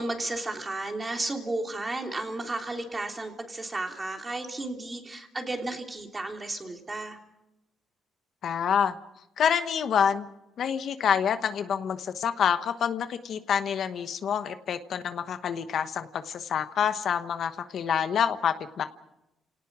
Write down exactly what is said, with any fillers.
magsasaka na subukan ang makakalikasang pagsasaka kahit hindi agad nakikita ang resulta. Ah, karaniwan, nahihikayat ang ibang magsasaka kapag nakikita nila mismo ang epekto ng makakalikasang pagsasaka sa mga kakilala o kapitbahay.